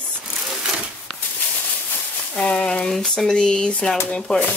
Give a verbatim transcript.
Um, some of these not really important.